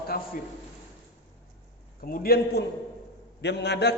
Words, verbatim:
kafir. Kemudian pun dia mengadakan